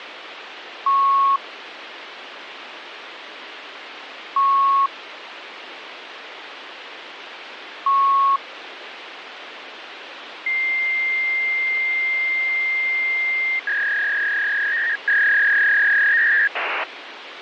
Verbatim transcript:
(no speech)